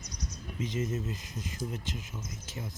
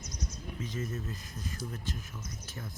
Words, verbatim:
বিজয় দিবসের শুভেচ্ছা সবাইকে।